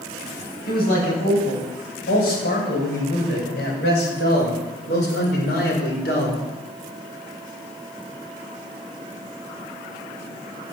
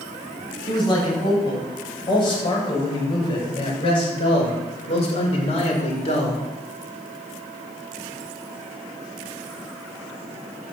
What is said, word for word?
He was like an opal, all sparkle when you move it, and at rest dull, most undeniably dull.